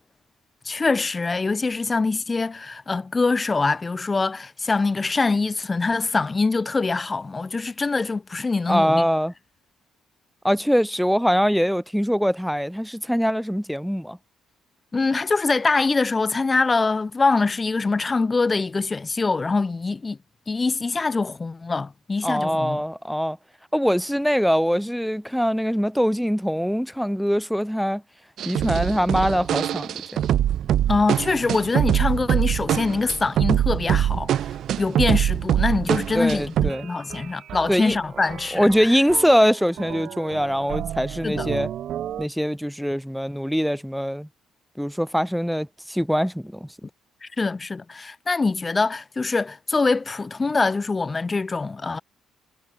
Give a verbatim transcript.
确实，尤其是像那些呃歌手啊，比如说像那个单依纯，她的嗓音就特别好嘛，我就是真的就不是你能努力。啊啊，确实，我好像也有听说过他，哎，他是参加了什么节目吗？嗯，她就是在大一的时候参加了，忘了是一个什么唱歌的一个选秀，然后一一一一一下就红了，一下就红了。哦哦，呃我是那个，我是看到那个什么窦靖童唱歌，说他遗传他妈的好嗓子，这样。哦，确实，我觉得你唱歌，你首先你那个嗓音特别好，有辨识度，那你就是真的是赢在对对老天上，老对，音，天赏饭吃。我觉得音色首先就重要，然后才是是的。那些那些就是什么努力的什么，比如说发声的器官什么东西的。是的，是的。那你觉得，就是作为普通的，就是我们这种呃